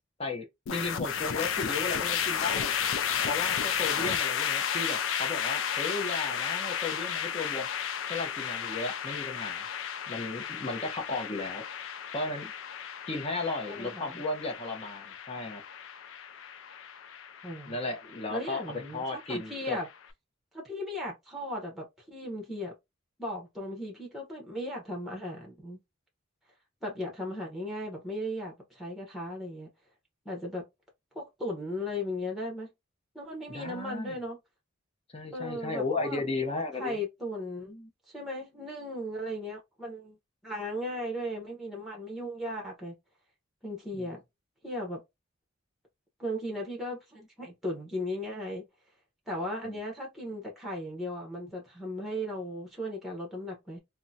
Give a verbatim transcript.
ใส่จริงๆผงชูรสซีอิ๊วอะไรพวกนี้กินได้เพราะว่าพวกโซเดียมอะไรพวกนี้ที่แบบเขาบอกว่าเอออย่านะโซเดียมมันก็ตัวบวมถ้าเรากินมาเยอะไม่มีปัญหามันมันก็ขับออกอยู่แล้วเพราะนั้นกินให้อร่อยลดความอ้วนอย่าทรมานใช่ครับนั่นแหละแล้วก็เอาไปทอดกินพี่อ่ะถ้าพี่ไม่อยากทอดอ่ะแบบพี่บางทีอ่ะบอกตรงบางทีพี่ก็ไม่ไม่อยากทำอาหารแบบอยากทำอาหารง่ายๆแบบไม่ได้อยากแบบใช้กระทะอะไรเงี้ยอาจจะแบบพวกตุ๋นอะไรอย่างเงี้ยได้ไหมแล้วมันไม่มีน้ำมันด้วยเนาะใช่ใช่ใช่โอ้ไอเดียดีมากไข่ตุ๋นใช่ไหมนึ่งอะไรเงี้ยมันล้างง่ายด้วยไม่มีน้ำมันไม่ยุ่งยากเลยบางทีอ่ะพี่แบบบางทีนะพี่ก็ไข่ตุ๋นกินง่ายๆแต่ว่าอันเนี้ยถ้ากินแต่ไข่อย่างเดียวอ่ะมันจะทำให้เราช่วยในการลดน้ำหนักไหม